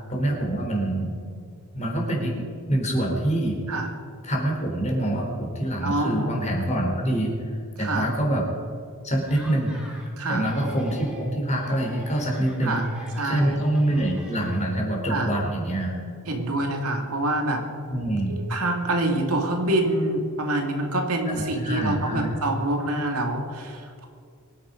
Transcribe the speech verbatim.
ตรงเนี้ยผมว่ามัน มันก็เป็นอีก หนึ่ง ส่วนที่ค่ะ ทำให้ผมได้มองว่า โอ้โฮ ทีหลัง อ๋คือวางแผนก่อนก็ดี อย่คาง่น้อยะ ก็แบบสักนิดหนึ่ง คอ่ย่างน้อยก็ะ คงที่พงที่พัก อะไรงี้ ก็สักนิดหนึค่ง ะ ใชจะได้ไม่่ ต้องเหนื่อยหลัง หลังจากแบบจคบ่ะ วัน อย่างเงี้ย เห็นด้วยเลยค่ะ เพราะว่าแบบ อืม พัก อะไรอย่างงี้ ตั๋วเครื่องบิน ประมาณนี้ มันก็เป็นสิ่งที่เราต้องแบบจองล่วงหน้าแล้ว